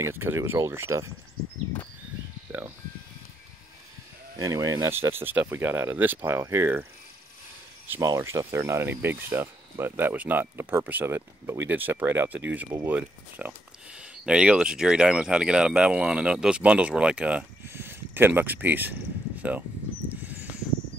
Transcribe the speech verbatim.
it's because it was older stuff. So anyway, and that's that's the stuff we got out of this pile here. Smaller stuff there, not any big stuff, but that was not the purpose of it. But we did separate out the usable wood. So there you go. This is Jerry Diamond with How to Get Out of Babylon, and those bundles were like uh, ten bucks a piece. So